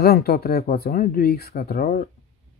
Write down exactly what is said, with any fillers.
Avem tot o ecuațiune de x quatre ori